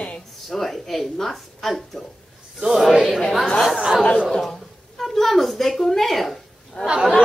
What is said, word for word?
Soy el más alto. Soy el más alto. Hablamos de comer.